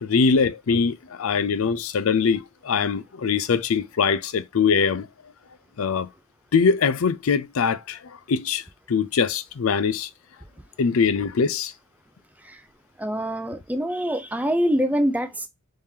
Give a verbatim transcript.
reel at me, and you know suddenly I'm researching flights at two a.m. uh, do you ever get that itch to just vanish into a new place? Uh, you know, I live in that